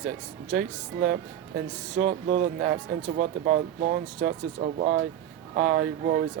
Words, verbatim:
Jake slept in short little naps until what about Lawrence Justice or why I worries